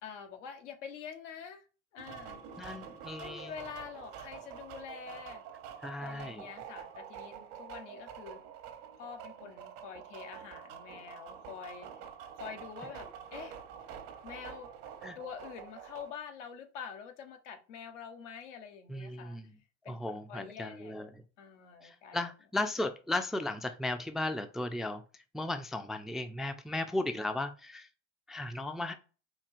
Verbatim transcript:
เอ่อ บอกว่า "อย่าไปเลี้ยงนะ อา นั่นเอไม่มีเวลาง หรอก ใครจะดูแล" ใชอะไรอย่างเงี้่ ยค่ะ แต่ทีนี้ทุกวันนี้ ก็คือพ่อเป็นคนคอยเทอาหารแมว คอย คอยดูว่าแบบ เอ๊ะ แมวตัวอื่นมาเข้าบ้านเราหรือเปล่า แล้วจะมากัดแมวเราไหม อะไรอย่างอืเงี้ยค่ะ ม เปโ็อ้โฮ นคนคเหมือนกอยแยันเลก ย อา การ ล่า ล่าสุด ล่าสุดหลังจากแมวที่บ้านเหลือตัวเดียว เมื่อวัน สอง วันนี้เอง แม่ แม่พูดอีกแล้วว่า "หาน้องมา"